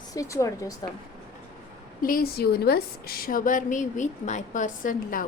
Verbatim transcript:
Switch word చూస్తాం. Please universe shower me with my person love.